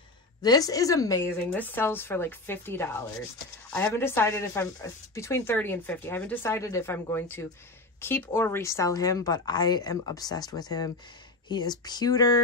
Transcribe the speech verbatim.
This is amazing. This sells for like fifty dollars. I haven't decided if I'm between thirty and fifty. I haven't decided if I'm going to keep or resell him, but I am obsessed with him. He is pewter.